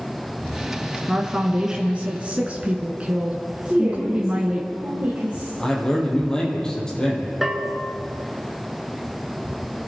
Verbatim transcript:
Our foundation has had six people killed, including my late... I've learned a new language since then.